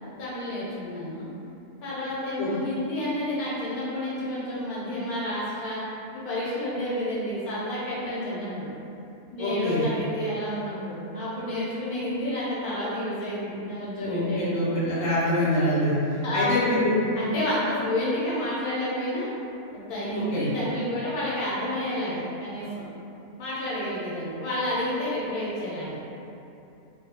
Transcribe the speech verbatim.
తమిళ్ నేర్చుకున్నాను. తర్వాతేమో హిందీ అనేది నాకు చిన్నప్పటి నుంచి కొంచెం మధ్యమ, రాష్ట్ర ఈ పరీక్షలుండేవి గదండీ! సరదా కట్టాను చిన్నప్పుడు. ఏడో ఓకే. తరగతి అలా ఉన్నప్పుడు. అప్పుడు నేర్చుకునే హిందీ నాకు తర్వాత యూజ్ అయింది. నన్ను ఉద్యోగం ఓకే. చేయడంలో. ఓకే. నాకు అర్థమైందండి. అర్థమైంది. అయితే అవును. మీరు అంటే అంత ఫ్లూయెంట్‌గా మాట్లాడలేకపోయినా త హిందీ, ఓకే. తమిళ్ కూడా వాళ్ళకి అర్థమయ్యేలాగా కనీసం మాట్లాడగలిగేదాన్ని. వాళ్ళు అడిగితే రిప్లై ఇచ్చేలాగా.